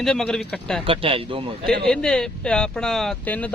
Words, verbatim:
ਇਹਦੇ ਮਗਰ ਵੀ ਕੱਟਾ ਹੈ ਕੱਟਾ ਹੈ ਜੀ ਦੋ ਮਗਰ ਤੇ ਇਹਦੇ ਆਪਣਾ ਤਿੰਨ